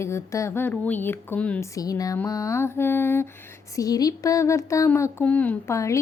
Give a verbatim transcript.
வெகுத்தவர் உயிர்க்கும் சினமாக சிரிப்பவர் தமக்கும் பழி